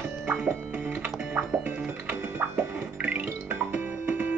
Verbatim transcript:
(no speech)